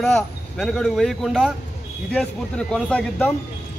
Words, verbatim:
వెనకడుగు వేయకుండా ఇదే స్ఫూర్తిని కొనసాగిద్దాం.